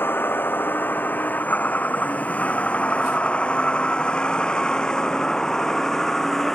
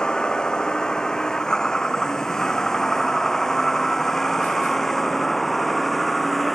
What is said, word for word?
(no speech)